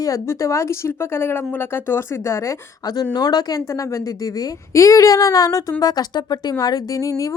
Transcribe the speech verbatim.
ಅದ್ಭುತವಾಗಿ ಶಿಲ್ಪಕಲೆಗಳ ಮೂಲಕ ತೋರಿಸಿದ್ದಾರೆ. ಅದು ನೋಡೋಕೆ ಅಂತಾನೆ ಬಂದಿದ್ದೀವಿ. ಈ ವಿಡಿಯೋನ ನಾನು ತುಂಬಾ ಕಷ್ಟಪಟ್ಟು ಮಾಡಿದ್ದೀನಿ. ನೀವು